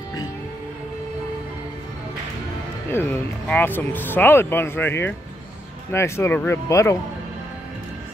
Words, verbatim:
This is an awesome solid bunch right here. Nice little rib buttle.